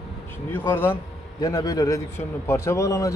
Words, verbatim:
Şimdi yukarıdan gene böyle redüksiyonlu parça bağlanacak.